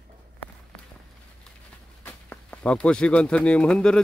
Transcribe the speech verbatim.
박보식 헌터님 흔들어